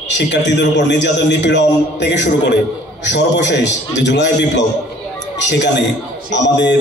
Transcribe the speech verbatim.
শিক্ষার্থীদের উপর নির্যাতন নিপীড়ন থেকে শুরু করে সর্বশেষ যে জুলাই বিপ্লব, সেখানে আমাদের